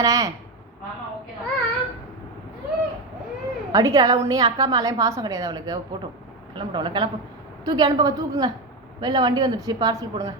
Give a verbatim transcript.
அடிக்கிறாள உன்னையும் அக்கா மேலேயும் பாசம் கிடையாது அவளுக்கு. போட்டோம் கிளம்பிட்டோம், அவளை கிளம்ப தூக்கி அனுப்புங்க, தூக்குங்க வெளில வண்டி வந்துடுச்சு, பார்சல் போடுங்க.